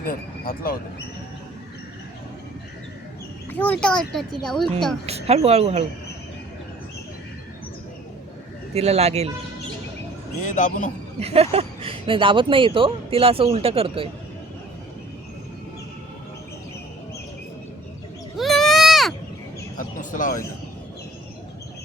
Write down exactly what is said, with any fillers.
हात लावते उलट उलट तिला उलट हळू हळू हळू तिला लागेल हे दाबू नाही दाबत नाही तो तिला असं उलट करतोय हात नुसतं लावायचं